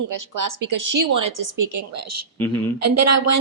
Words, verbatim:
English class because she wanted to speak English. Mm-hmm. And then I went